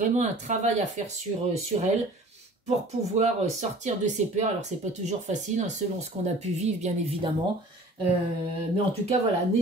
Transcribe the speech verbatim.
Vraiment un travail à faire sur, sur elle pour pouvoir sortir de ses peurs. Alors, c'est pas toujours facile, hein, selon ce qu'on a pu vivre, bien évidemment. Euh, mais en tout cas, voilà,